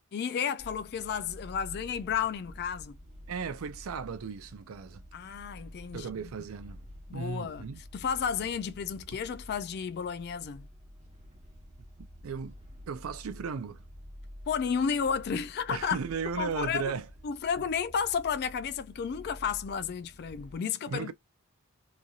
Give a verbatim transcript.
E é, tu falou que fez las- lasanha e brownie, no caso. É, foi de sábado isso, no caso, Ah, que eu entendi. acabei fazendo. Boa. Uhum. Tu faz lasanha de presunto e queijo ou tu faz de bolonhesa? Eu, eu faço de frango. Pô, nenhum nem outro. Nenhum nem O outro, frango, é. o frango nem passou pela minha cabeça porque eu nunca faço uma lasanha de frango. Por isso que eu pergunto. Nunca.